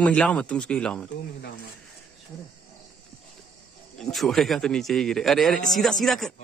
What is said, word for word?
हिलाओ मत, तुम उसको हिलाओ मत, तुम हिलाओ मत, छोड़ेगा तो नीचे ही गिरे। अरे अरे सीधा सीधा कर।